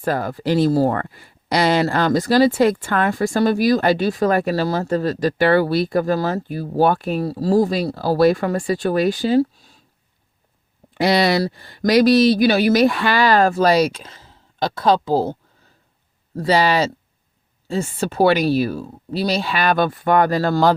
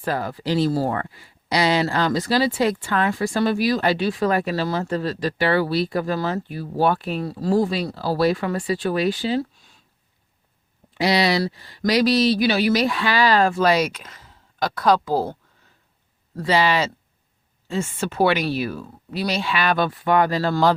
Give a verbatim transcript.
of anymore. And um, it's going to take time for some of you. I do feel like in the month of the, the third week of the month, you walking, moving away from a situation. And maybe, you know, you may have like a couple that is supporting you. You may have a father and a mother